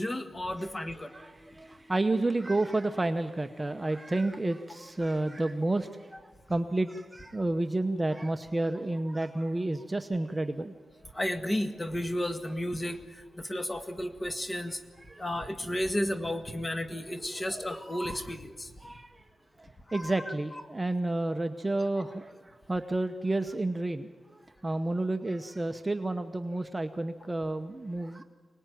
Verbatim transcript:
Visual or the Final Cut? I usually go for the final cut. Uh, I think it's uh, the most complete uh, vision. The atmosphere in that movie is just incredible. I agree. The visuals, the music, the philosophical questions uh, it raises about humanity. It's just a whole experience. Exactly. And uh, Raja Hathor Tears in Rain uh, monologue is uh, still one of the most iconic uh, move,